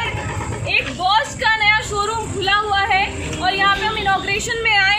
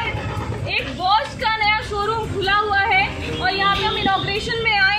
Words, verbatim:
एक बॉस का नया शोरूम खुला हुआ है और यहाँ पे हम इनॉग्रेशन में आए।